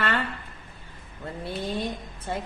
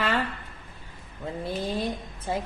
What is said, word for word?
วันนี้ใช้